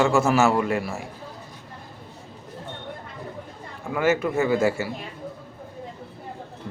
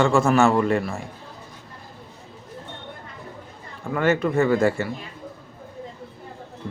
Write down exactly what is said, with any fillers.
তার কথা না বললে নয়। আপনারা একটু ভেবে দেখেন।